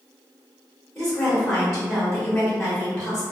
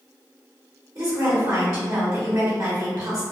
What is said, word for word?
It is gratifying to know that you recognize the impossible